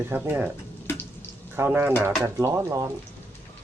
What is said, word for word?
ครับเนี่ยข้าวหน้าหนาวแต่ร้อนร้อน